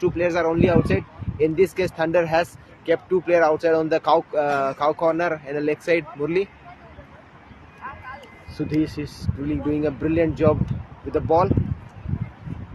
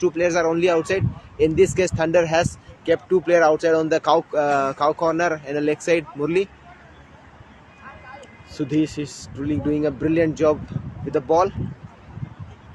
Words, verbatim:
two players are only outside. In this case, Thunder has kept two players outside on the cow, uh, cow corner and the leg side. Murli. Sudhish is really doing a brilliant job with the ball.